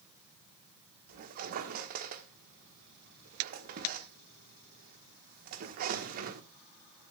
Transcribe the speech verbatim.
(no speech)